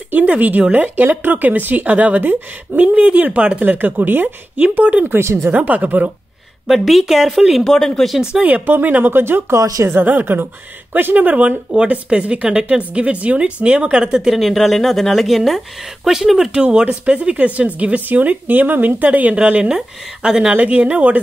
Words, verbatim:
இந்த வீடியோல எலக்ட்ரோகெமிஸ்ட்ரி அதாவது மின்வேதியியல் பாடத்தில் இருக்கக்கூடிய இம்பார்ட்டன்ட் क्वेश्चंस தான் பார்க்க போறோம். பட் பி கேர்ஃபுல், இம்பார்ட்டன்ட் क्वेश्चंसனா எப்பவுமே நம்ம கொஞ்சம் காஷியஸா தான் இருக்கணும். Question number one, what is specific conductance, give it's units. நியம கடத்துத்திறன் என்றால் என்ன, அதன் அலகு என்ன? Question number two, what is specific resistance, give it's unit. நியம மின்தடை என்றால் என்ன, அதன் அலகு என்ன? வாட்